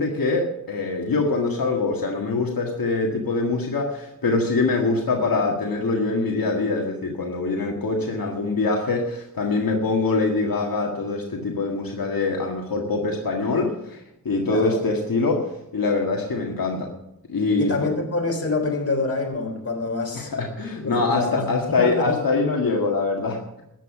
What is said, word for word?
que eh, yo cuando salgo, o sea, no me gusta este tipo de música, pero sí que me gusta para tenerlo yo en mi día a día, es decir, cuando voy en el coche, en algún viaje, también me pongo Lady Gaga, todo este tipo de música de, a lo mejor, pop español y todo este estilo, y la verdad es que me encanta. Y, y también te pones el opening de Doraemon cuando vas... No, hasta, hasta, ahí, hasta ahí no llego, la verdad.